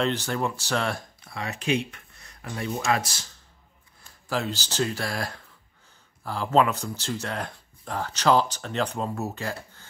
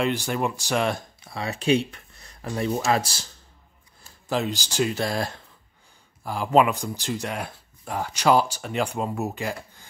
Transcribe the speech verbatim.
those they want to uh, keep, and they will add those to their, uh, one of them to their uh, chart, and the other one will get